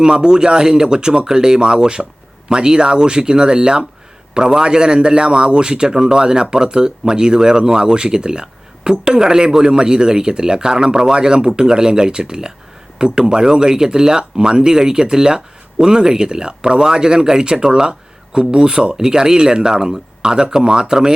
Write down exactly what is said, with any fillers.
അബൂജാഹിലിൻ്റെ കൊച്ചുമക്കളുടെയും ആഘോഷം. മജീദ് ആഘോഷിക്കുന്നതെല്ലാം പ്രവാചകൻ എന്തെല്ലാം ആഘോഷിച്ചിട്ടുണ്ടോ അതിനപ്പുറത്ത് മജീദ് വേറൊന്നും ആഘോഷിക്കത്തില്ല. പുട്ടും കടലയും പോലും മജീദ് കഴിക്കത്തില്ല. കാരണം പ്രവാചകൻ പുട്ടും കടലയും കഴിച്ചിട്ടില്ല. പുട്ടും പഴവും കഴിക്കത്തില്ല, മന്തി കഴിക്കത്തില്ല, ഒന്നും കഴിക്കത്തില്ല. പ്രവാചകൻ കഴിച്ചിട്ടുള്ള കുബൂസോ എനിക്കറിയില്ല എന്താണെന്ന്, അതൊക്കെ മാത്രമേ